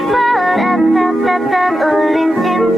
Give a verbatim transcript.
Berat catatan ulin